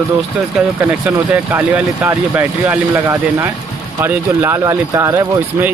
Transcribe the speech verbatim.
तो दोस्तों इसका जो कनेक्शन होता है काली वाली तार ये बैटरी वाली में लगा देना है और ये जो लाल वाली तार है वो इसमें